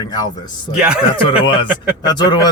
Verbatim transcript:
Alvis. Like, yeah. That's what it was. That's what it was.